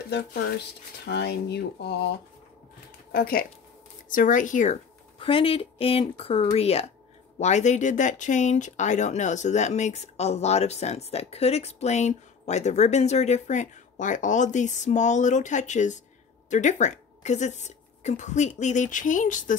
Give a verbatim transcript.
the first time, you all. Okay, so right here, printed in Korea. Why they did that change, I don't know. So that makes a lot of sense. That could explain why the ribbons are different, why all of these small little touches, they're different. Because it's completely, they changed the